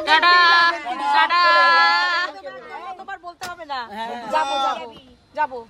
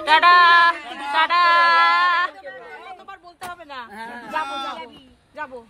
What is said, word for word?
tata tata তোমার বলতে হবে না যাবো যাবো